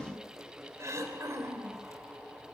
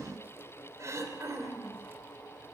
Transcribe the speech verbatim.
(no speech)